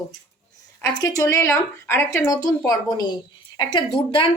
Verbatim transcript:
আজকে চলে এলাম আর একটা নতুন পর্ব নিয়ে, একটা দুর্দান্ত